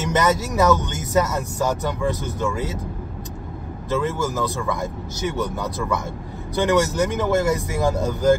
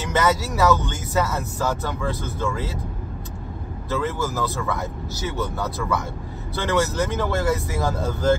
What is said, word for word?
Imagine now Lisa and Sutton versus Dorit. Dorit will not survive. She will not survive. So anyways, let me know what you guys think on the